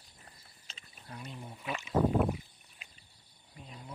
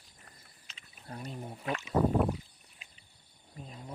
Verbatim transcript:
ทางนี้หมูกบ